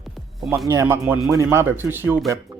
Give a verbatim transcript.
ผมมักแง่มักมนมื้อนี้มาแบบชิวๆแบบ